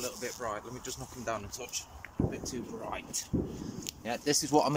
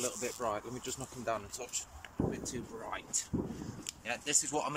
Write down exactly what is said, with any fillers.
A little bit bright. Let me just knock them down a touch. A bit too bright. Yeah, this is what I'm